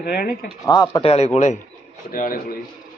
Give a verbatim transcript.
ਰਹਿਣੇ ਕਿ ਆ ਪਟਿਆਲੇ ਕੋਲੇ ਪਟਿਆਲੇ ਕੋਲੇ